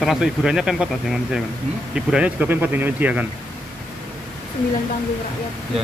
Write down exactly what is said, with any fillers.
Termasuk hiburannya Pemkot Mas yang menyediakan? Hmm? Hiburannya juga Pemkot yang menyediakan? Sembilan Panggung Rakyat. Ya.